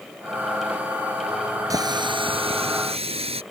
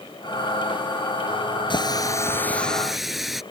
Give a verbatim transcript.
(no speech)